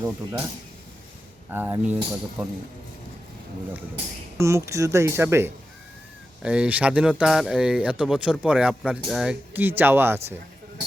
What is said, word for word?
যৌতুকটা নিয়ে কতক্ষণ মুক্তিযোদ্ধা হিসাবে এই স্বাধীনতার এত বছর পরে আপনার কি চাওয়া আছে?